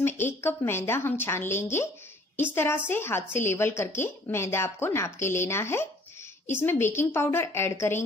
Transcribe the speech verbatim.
इसमें एक कप मैदा हम छान लेंगे। इस तरह से हाथ से लेवल करके मैदा आपको नाप के लेना है। इसमें बेकिंग पाउडर ऐड करेंगे।